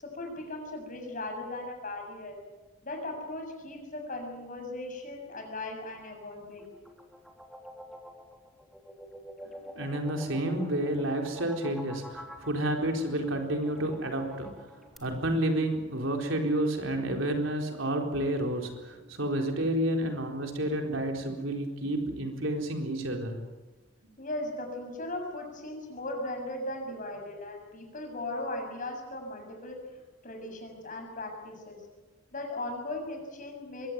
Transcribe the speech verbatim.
So food becomes a bridge rather than a barrier. That approach keeps the conversation alive and evolving. And in the same way, lifestyle changes, food habits will continue to adapt. Urban living, work schedules, and awareness all play roles. So, vegetarian and non vegetarian diets will keep influencing each other. Yes, the future of food seems more blended than divided, and people borrow ideas from multiple traditions and practices. That ongoing exchange makes